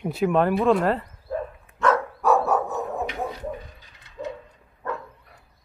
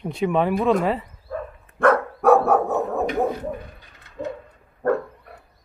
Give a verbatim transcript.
지금 많이 물었네.